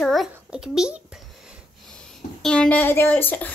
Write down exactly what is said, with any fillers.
like a beep. And uh, there was